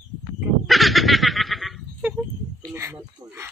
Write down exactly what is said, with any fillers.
Tulog na tulog.